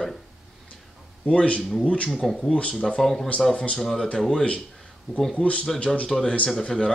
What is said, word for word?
Hoje, no último concurso, da forma como estava funcionando até hoje, o concurso de auditor da Receita Federal